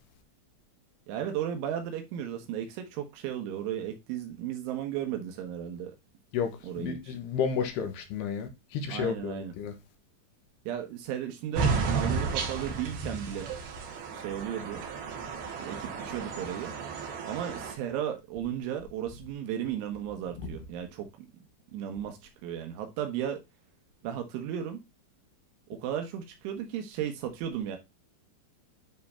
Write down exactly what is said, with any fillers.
Ya evet, orayı bayağıdır ekmiyoruz aslında. Eksek çok şey oluyor. Orayı ektiğimiz zaman görmedin sen herhalde Yok. orayı Bir, hiç. bomboş görmüştüm ben ya. Hiçbir şey Aynen yoktu aynen. yine. Ya ser üstünde aynı kapalı değilken bile şey oluyordu. Ekip biçiyorduk orayı. Ama sera olunca orasının verimi inanılmaz artıyor. Yani çok inanılmaz çıkıyor yani. Hatta bir ara- ben hatırlıyorum. O kadar çok çıkıyordu ki şey satıyordum ya.